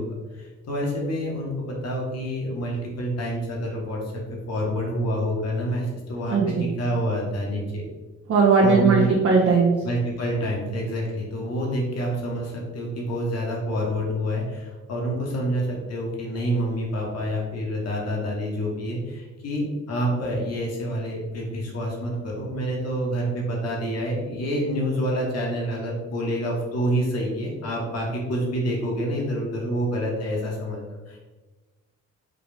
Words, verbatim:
होगा। तो ऐसे में उनको बताओ कि मल्टीपल टाइम्स अगर व्हाट्सएप पे फॉरवर्ड हुआ होगा ना मैसेज, तो वहाँ हाँ पे जी, लिखा हुआ आता है नीचे forwarded forwarded multiple times. Multiple times, exactly. तो वो देख के आप समझ सकते हो कि बहुत ज़्यादा फॉरवर्ड हुआ है, और उनको समझा सकते हो कि नहीं, मम्मी पापा या फिर दादा दादी जो भी है, कि आप ये ऐसे वाले पे विश्वास मत करो, मैंने तो घर पे बता दिया है, ये न्यूज़ वाला चैनल अगर बोलेगा तो ही सही है, आप बाकी कुछ भी देखोगे ना इधर उधर वो गलत है, ऐसा समझना।